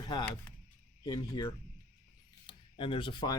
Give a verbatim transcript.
have him here. And there's a final